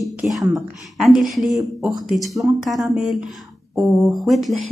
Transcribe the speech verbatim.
كيحمق. عندي الحليب وخديت فلون كراميل وخويت الحليب